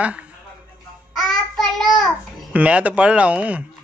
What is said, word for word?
मैं तो पढ़ रहा हूँ।